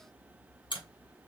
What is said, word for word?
(no speech)